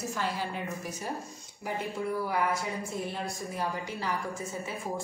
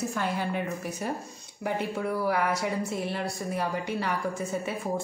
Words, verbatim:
Five hundred rupees. But ఇప్పుడు ఆషాఢం sale నడుస్తుంది కాబట్టి నాకు వచ్చేసి అయితే ఫోర్